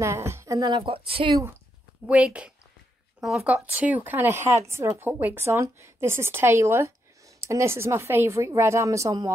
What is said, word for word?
there. And then I've got two wig, well I've got two kind of heads that I put wigs on. This is Taylor, and this is my favourite red Amazon one.